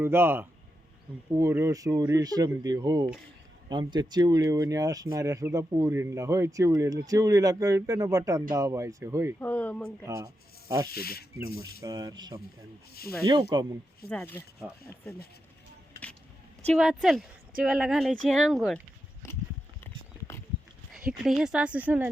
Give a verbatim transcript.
दा पोरं सोरी समधी हो आमच्या चिवळीवणी असणाऱ्या सुद्धा पोरींना होय चिवळीला चिवळीला कळतं ना बटन दाबायचं होय हो मग काय. हा असू द्या नमस्कार समध्यांना येऊ का मग जा जा हा असू द्या. चिवा चल चिवाला घालायची आंघोळ इकडे हे सासू सुना